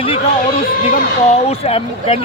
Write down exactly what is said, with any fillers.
का और उस निगम उस